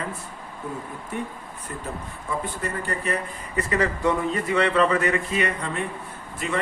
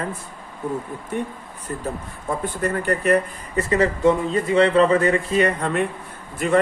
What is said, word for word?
युक्ति सिद्धम। वापिस से देखना क्या क्या है इसके अंदर, दोनों ये जीवाएं बराबर दे रखी है हमें, जीवाएं